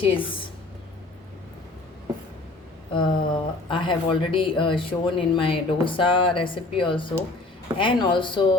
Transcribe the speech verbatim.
is uh, I have already uh, shown in my dosa recipe also, and also